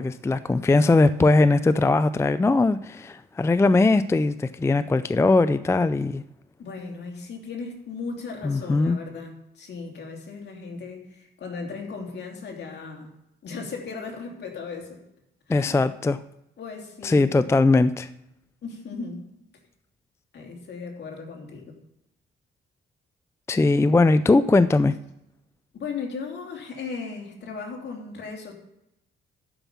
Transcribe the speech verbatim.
La confianza después en este trabajo trae, no, arréglame esto y te escriben a cualquier hora y tal. Y, Bueno, ahí sí tienes mucha razón, la ujú. verdad. Sí, que a veces la gente cuando entra en confianza ya, ya se pierde el respeto a veces. Exacto. Pues Sí, sí, totalmente. ahí estoy de acuerdo contigo. Sí, y bueno, ¿y tú? Cuéntame. Bueno, yo eh, trabajo con redes sociales.